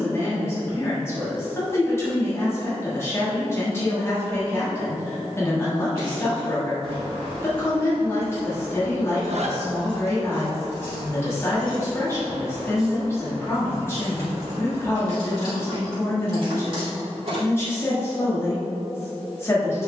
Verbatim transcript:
The man whose appearance was something between the aspect of a shabby, genteel, half-pay captain and an unlucky stockbroker. But Clement liked the steady light of his small gray eyes and the decided expression of his thin lips and prominent chin. Ruth Collins did not speak more than an inch. Then she said slowly, said that